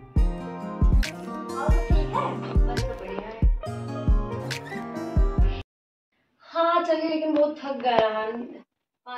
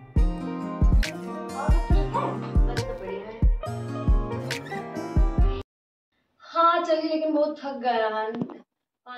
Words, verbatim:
हाँ चलिए, लेकिन बहुत थक गया है।